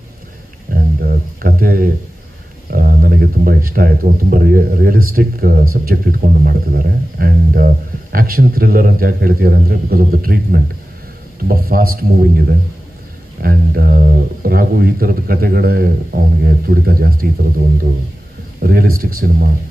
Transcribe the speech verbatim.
And ಕತೆ ನನಗೆ ತುಂಬ ಇಷ್ಟ ಆಯಿತು. ತುಂಬ ರಿಯ ರಿಯಲಿಸ್ಟಿಕ್ ಸಬ್ಜೆಕ್ಟ್ ಇಟ್ಕೊಂಡು ಮಾಡ್ತಿದ್ದಾರೆ. ಆ್ಯಂಡ್ ಆ್ಯಕ್ಷನ್ ಥ್ರಿಲ್ಲರ್ ಅಂತ ಯಾಕೆ ಹೇಳ್ತಿದ್ದಾರೆ ಅಂದರೆ ಬಿಕಾಸ್ ಆಫ್ ದ ಟ್ರೀಟ್ಮೆಂಟ್ ತುಂಬ ಫಾಸ್ಟ್ ಮೂವಿಂಗ್ ಇದೆ. ಆ್ಯಂಡ್ ರಾಘು ಈ ಥರದ ಕತೆಗಳೇ ಅವನಿಗೆ ತುಡಿತ ಜಾಸ್ತಿ, ಈ ಥರದ್ದು ಒಂದು ರಿಯಲಿಸ್ಟಿಕ್ ಸಿನಿಮಾ